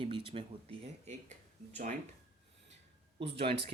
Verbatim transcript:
के बीच में होती है एक जॉइंट, उस जॉइंट्स के